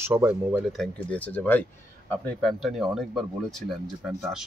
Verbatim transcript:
সবাই মোবাইলে thank you দিয়েছে যে ভাই আপনি এই প্যান্টটা নিয়ে অনেকবার বলেছিলেন যে প্যান্টটা